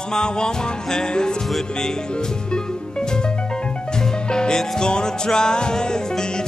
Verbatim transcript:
My woman has quit me. It's gonna drive me